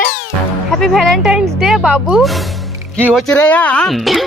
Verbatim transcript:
Happy Valentine's day বাবু। কি হচ্ছে রে?